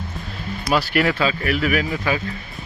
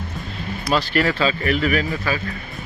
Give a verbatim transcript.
Maskeni tak, eldivenini tak.